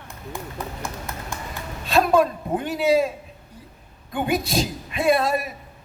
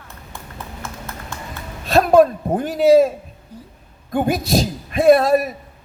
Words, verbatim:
한번 본인의 그 위치 해야 할